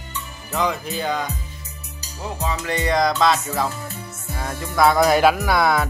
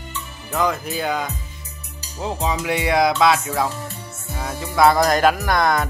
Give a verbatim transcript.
Rồi thì uh, với một con ly uh, ba triệu đồng à, chúng ta có thể đánh uh,